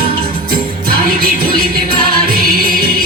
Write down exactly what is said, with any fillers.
আমি কি ভুলিতে পারি